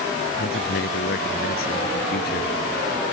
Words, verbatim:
I'm just ready to work in medicine in the future.